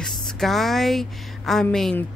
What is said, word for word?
Sky, I mean,